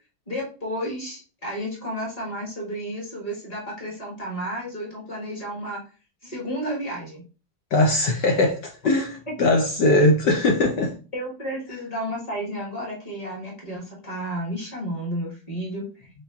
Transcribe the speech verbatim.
Depois a gente conversa mais sobre isso, ver se dá para acrescentar mais, ou então planejar uma segunda viagem. Tá certo, tá certo. Eu preciso dar uma saidinha agora, que a minha criança tá me chamando, meu filho.